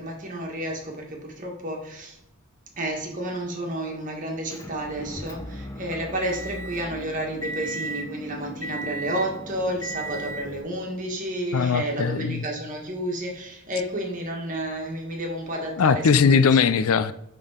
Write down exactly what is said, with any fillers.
Al mattino non riesco perché purtroppo, eh, siccome non sono in una grande città adesso, eh, le palestre qui hanno gli orari dei paesini, quindi la mattina apre alle otto, il sabato apre alle undici, Ah, eh, la ok. domenica sono chiusi e quindi non, eh, mi, mi devo un po' Ah, adattare chiusi di secondo me. domenica.